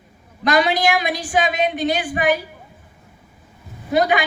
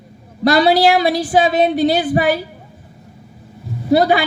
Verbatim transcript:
બામણિયા મનીષાબેન દિનેશભાઈ, હું